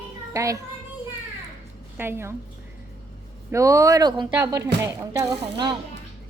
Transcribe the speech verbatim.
ไก่ไก่หยองโดยลูกของเจ้าบ่ทันได้ของเจ้าก็ของน้อง